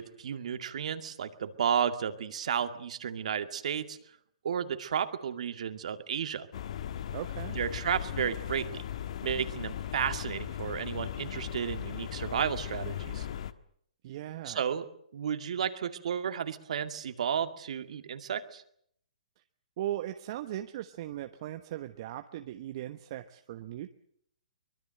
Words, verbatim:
few nutrients, like the bogs of the southeastern United States or the tropical regions of Asia. Okay. Their traps vary greatly, making them fascinating for anyone interested in unique survival strategies. Yeah. So, would you like to explore how these plants evolved to eat insects? Well, it sounds interesting that plants have adapted to eat insects for nutrients.